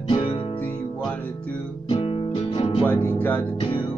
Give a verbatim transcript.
do? Do you wanna do what you gotta do?